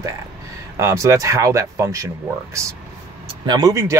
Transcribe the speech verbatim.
that. Um, so that's how that function works. Now, moving down